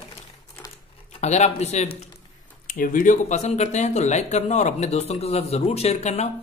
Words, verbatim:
अगर आप इसे ये वीडियो को पसंद करते हैं तो लाइक करना और अपने दोस्तों के साथ जरूर शेयर करना।